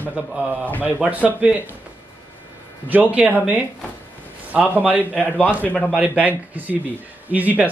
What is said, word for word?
मतलब हमारे व्हाट्सएप पे, जो कि हमें आप हमारे एडवांस पेमेंट हमारे बैंक किसी भी इजी पैसा